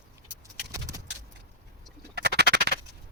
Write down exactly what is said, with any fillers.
(no speech)